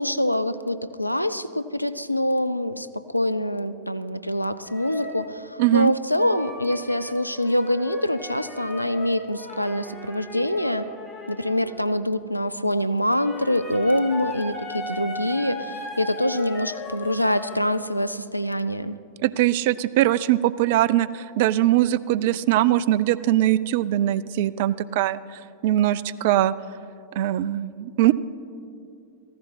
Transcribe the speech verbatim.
слушала какую-то классику перед сном, спокойную, там, релакс-музыку. Но в Мгм. целом, если я слушаю йога-нидру, часто она имеет музыкальное сопровождение. Например, там идут на фоне мантры, ом или какие-то другие. И это тоже немножко погружает в трансовое состояние. Это еще теперь очень популярно. Даже музыку для сна можно где-то на "Ютубе" найти. Там такая немножечко, э, м